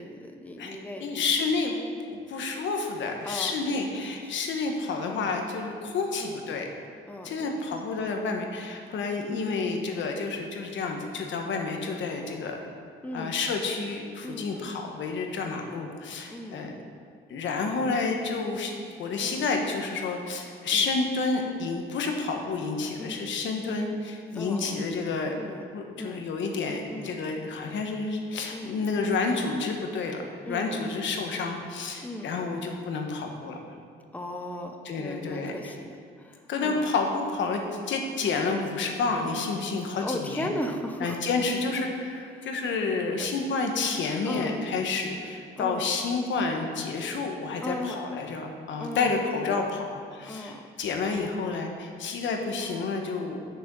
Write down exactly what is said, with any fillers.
你你那室内不不舒服的，室哦。内室内跑的话就是空气不对。这嗯。个跑步都在外面，后来因为这个就是就是这样子，就在外面就在这个，呃，嗯。社区附近嗯。跑，围着转马路。呃，嗯。然后嘞，就我的膝盖就是说嗯。深蹲引不是跑步引起的，是深蹲引哦。起的这个就是嗯。有一点这个好像是嗯。那个软组织不对了，软组嗯。织受伤，然后嗯。就不能跑步了。哦，对对对，蛮可对。惜的。刚才嗯。跑步跑了减减了五十磅，你信不信？好几哦，天呐。年，呃，坚持就是就是新冠前面嗯。开始，到嗯。新冠结束，我还在嗯。跑来着，啊，戴着口嗯。罩跑。嗯。减完以后嘞，膝盖不行了就